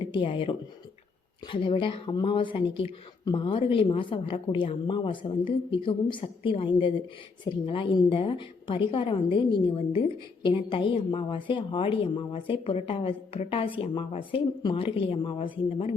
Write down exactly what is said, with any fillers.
திருப்தி ஆயிரும். அதை விட அமாவாசை அன்னைக்கு மார்கழி மாதம் வரக்கூடிய அமாவாசை வந்து மிகவும் சக்தி வாய்ந்தது. சரிங்களா? இந்த பரிகாரம் வந்து நீங்கள் வந்து ஏன்னா தை அமாவாசை, ஆடி அமாவாசை, புரட்டாசி புரட்டாசி அமாவாசை, மார்கழி அமாவாசை இந்த மாதிரி